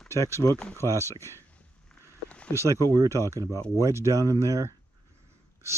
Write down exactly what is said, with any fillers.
Textbook classic. Just like what we were talking about. Wedged down in there.